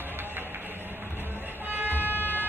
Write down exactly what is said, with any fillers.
(no speech)